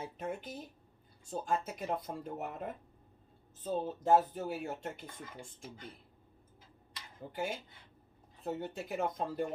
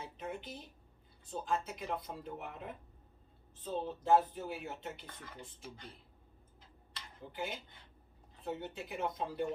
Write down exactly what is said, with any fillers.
turkey. So I take it off from the water. So that's the way your turkey is supposed to be. Okay? So you take it off from the water.